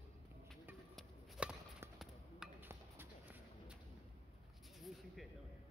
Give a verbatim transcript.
无芯片。